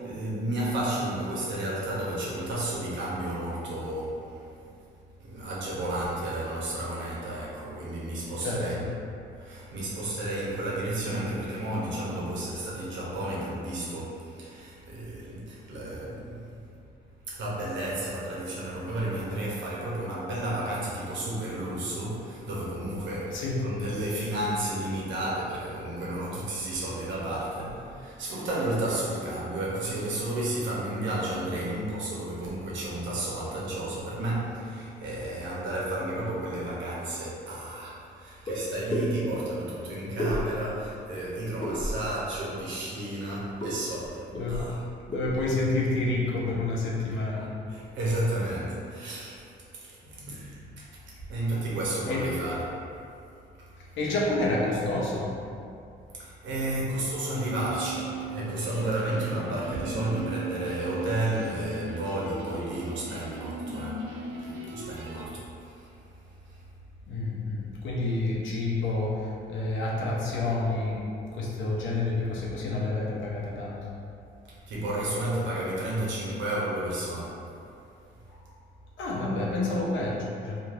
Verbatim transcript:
Eh, mi affascinano queste realtà dove c'è un tasso di cambio molto agevolante della nostra moneta, ecco, quindi mi sposterei, mi sposterei in quella direzione, anche perché mo, diciamo, dopo essere stati in Giappone, che ho visto eh, le, la bellezza, la tradizione europea, mi andrei a fare proprio una bella vacanza tipo super lusso, dove comunque sì, con delle finanze limitate, perché comunque non ho tutti questi soldi da parte, sfruttando il tasso di cambio. Ecco, se dovessi farmi un viaggio andrei in un posto dove comunque c'è un tasso vantaggioso per me, e andare a farmi proprio quelle vacanze ah, che stai lì, ti portano tutto in camera, eh, idromassaggio, piscina e soldi. Dove, dove puoi sentirti ricco per una settimana. Esattamente. E infatti questo vorrei fare. E il Giappone era costoso? È costoso arrivarci. È costato veramente una barca di soldi prendere hotel, voli, poi lì non spendi molto, eh. Non spendi molto. Mm-hmm. Quindi cibo, eh, attrazioni, questo genere di cose così non le avete pagate tanto? Tipo al ristorante pagavi trentacinque euro per persona. Ah vabbè, pensavo peggio.